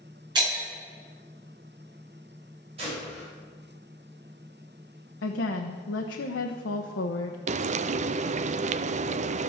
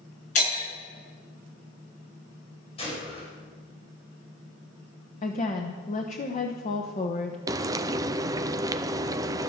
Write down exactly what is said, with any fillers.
Again, let your head fall forward.